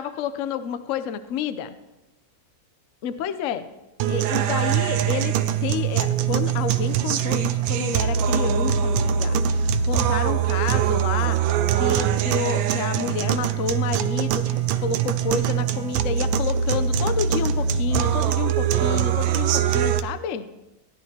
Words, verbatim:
estava colocando alguma coisa na comida? Pois é, e, e daí ele tem, é, quando alguém contou isso quando ele era criança, contaram um caso lá que, que, que a mulher matou o marido, colocou coisa na comida, ia colocando todo dia um pouquinho, todo dia um pouquinho, todo dia um pouquinho, sabe?